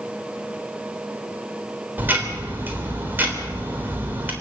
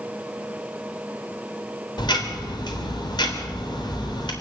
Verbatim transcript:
(no speech)